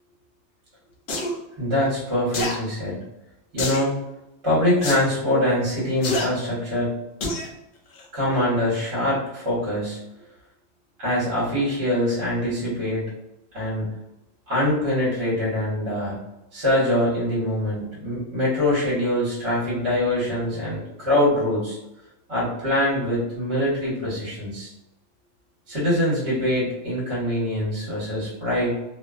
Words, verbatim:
That's perfectly said. You know, public transport and city infrastructure come under sharp focus as officials anticipate an unpenetrated and uh, surge in the movement. M- Metro schedules, traffic diversions, and crowd routes are planned with military precisions. Citizens debate inconvenience versus pride